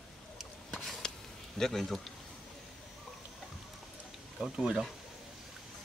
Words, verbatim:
Rớt lên thôi. Cáo chui đâu?